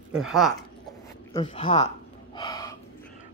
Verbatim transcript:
It's hot. It's hot.